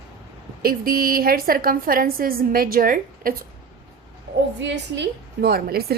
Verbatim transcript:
If the head circumference is measured, it's obviously normal. It's